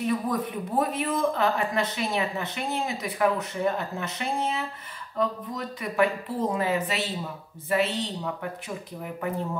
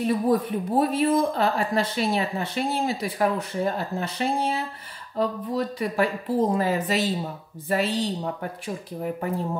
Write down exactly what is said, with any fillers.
Любовь любовью, отношения отношениями, то есть хорошие отношения, вот, полное взаимо, взаимо, подчеркивая, понимание.